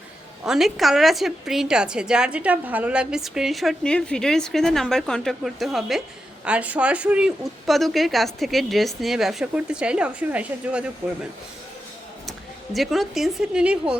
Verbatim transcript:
অনেক কালার আছে, প্রিন্ট আছে, যার যেটা ভালো লাগবে স্ক্রিনশট নিয়ে ভিডিওর স্ক্রিনে নাম্বার কন্ট্যাক্ট করতে হবে। আর সরাসরি উৎপাদকের কাছ থেকে ড্রেস নিয়ে ব্যবসা করতে চাইলে অবশ্যই ভাইয়ের সাথে যোগাযোগ করবেন। যে কোনো তিন সেট নিলেই হোল